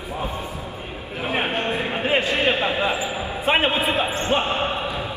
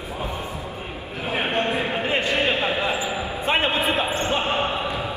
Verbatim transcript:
Андрей, шире тогда. Саня, вот сюда.